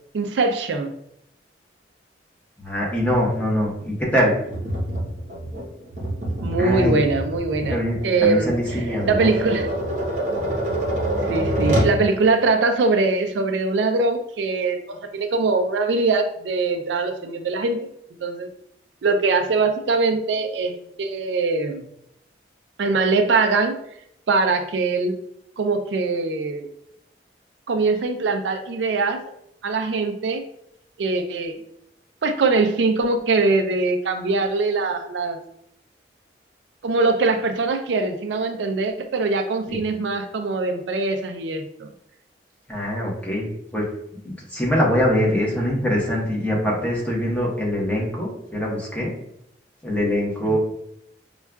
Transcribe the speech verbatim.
Inception. Ah, y no, no, no. ¿Y qué tal? Muy Ay, buena, muy buena. también, también Eh, saliste la guiando. película, sí, sí. La película trata sobre, sobre un ladrón que, o sea, tiene como una habilidad de entrar a los sueños de la gente. Entonces, lo que hace básicamente es que al man le pagan para que él como que comienza a implantar ideas a la gente, eh, pues con el fin como que de, de cambiarle la, las, como lo que las personas quieren, si me hago entender, pero ya con fines más como de empresas y esto. Ah, ok. Pues sí me la voy a ver, ¿eh? Suena interesante. Y aparte estoy viendo el elenco, ya la busqué. El elenco